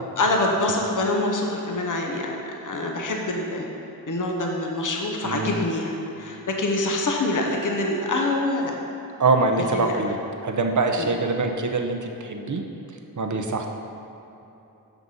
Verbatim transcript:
أنا باتبسط وبانام مبسوطة كمان عادي يعني، أنا باحب ال النوع ده من المشروب فعاجبني إمم. يعني، لكن يصحصحني لأ، لكن القهوة لأ، آه، ما عندِكش علاقة بال أدام بقى الشاي إمم. بلبن كده اللي أنتِ بتحبيه ما بيصح